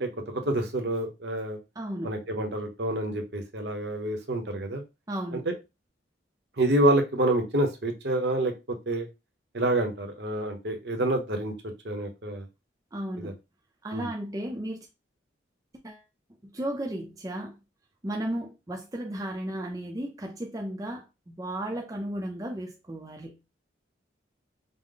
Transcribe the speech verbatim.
అంటే కొత్త కొత్త దుస్తులు ఆహ్, అవును. మనకేమంటారు టోన్ అని జెప్పేసి అలాగా వేస్తూ ఉంటారు గదా! అవును. అంటే ఇది వాళ్ళకి మనం ఇచ్చిన స్వేచ్ఛనా? లేకపోతే ఎలాగంటారు? ఆహ్, అంటే ఏదన్నా ధరించొచ్చు అనే ఒక అవును. ఇదా? అలా హ్మ్. అంటే మీరు ఉద్యోగరీత్యా మనము వస్త్రధారణ అనేది ఖచ్చితంగా వాళ్ళకనుగుణంగా వేసుకోవాలి.